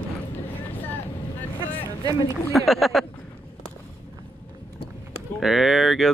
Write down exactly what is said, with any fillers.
There he goes.